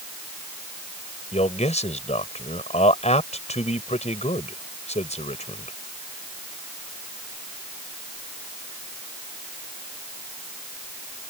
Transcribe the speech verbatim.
"Your guesses, Doctor, are apt to be pretty good," said Sir Richmond.